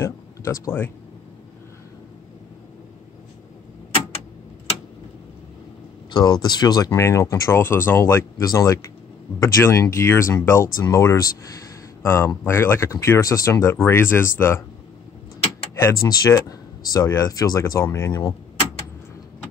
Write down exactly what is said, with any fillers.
Yeah, it does play. So this feels like manual control, so there's no like there's no like bajillion gears and belts and motors, um, like, like a computer system that raises the heads and shit. So yeah, it feels like it's all manual.